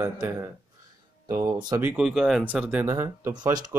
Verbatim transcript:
रहते हैं। तो सभी को का आंसर देना है। तो फर्स्ट